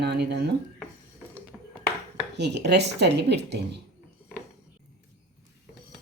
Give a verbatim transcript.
ನಾನಿದನ್ನು ಹೀಗೆ ರೆಸ್ಟಲ್ಲಿ ಬಿಡ್ತೇನೆ.